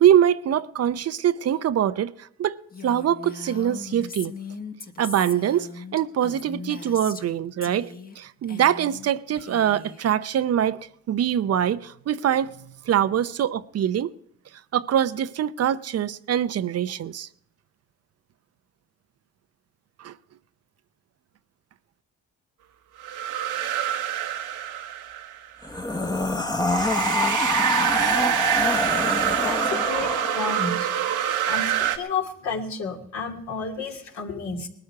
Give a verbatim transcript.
We might not consciously think about it, but flower could signal safety, abundance, and positivity to our brains, right? That instinctive uh, attraction might be why we find flowers so appealing across different cultures and generations. Right. And speaking of culture, I'm always amazed